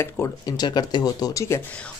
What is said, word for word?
Code inter करते हो तो, ठीक है।